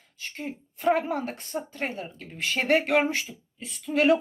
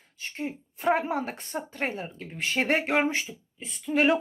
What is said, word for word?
Çünkü fragmanda kısa trailer gibi bir şeyde görmüştük. Üstünde logo